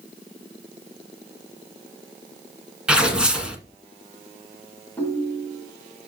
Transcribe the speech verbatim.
(no speech)